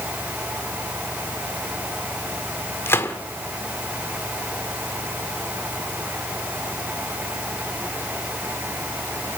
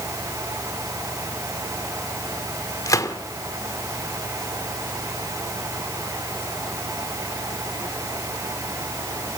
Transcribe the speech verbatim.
(no speech)